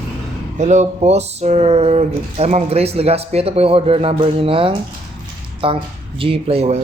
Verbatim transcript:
Hello po, Sir. Ay, Ma'am Grace Legaspi. Ito po yung order number niyo ng Tank G Playwell.